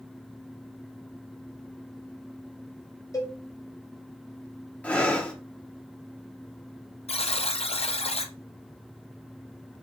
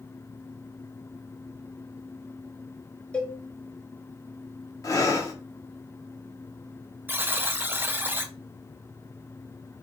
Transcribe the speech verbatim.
(no speech)